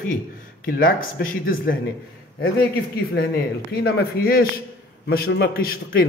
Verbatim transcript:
فيه كالعكس باش يدز لهنا. هذا كيف كيف لهنا القينه ما فيهاش، مش ما لقيتش القينه